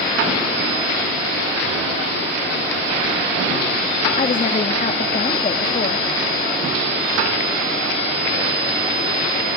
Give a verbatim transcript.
I was never even out of the bed before.